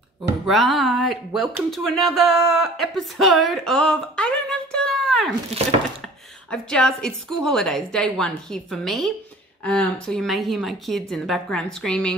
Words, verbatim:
All right, welcome to another episode of I Don't Have Time. I've just, it's school holidays, day one here for me. Um, so you may hear my kids in the background screaming.